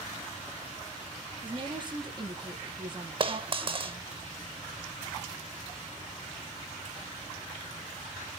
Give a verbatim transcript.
His manner seemed to indicate that he was on the top of something.